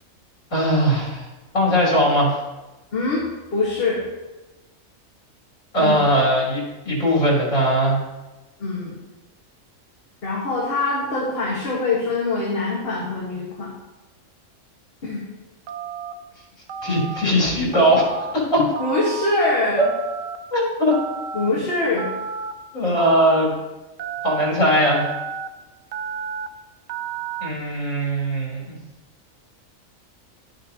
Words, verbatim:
啊，奥赛双吗？嗯，不是。嗯呃，一一部分的它，嗯，然后它的款式会分为男款和女款。剃剃须刀。不是，不是，呃，好难猜呀、嗯，